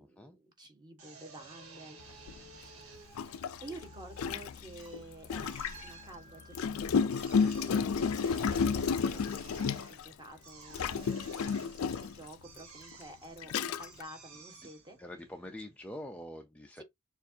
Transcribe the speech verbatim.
uh-huh. il cibo, bevande. E io ricordo che era una calda, ho giocato un gioco, però comunque ero scaldata, avevo sete. Era di pomeriggio o di sera? Sì.